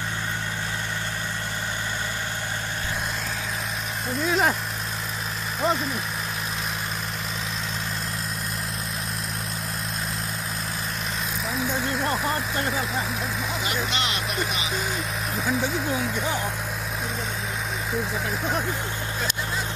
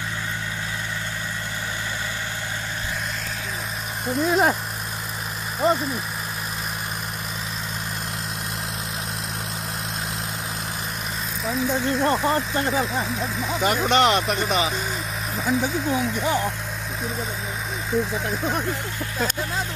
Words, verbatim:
Familie! Hörst du mich? पंडजी का हाथ तगड़ा तगड़ा तगड़ा पंडजी घूम गया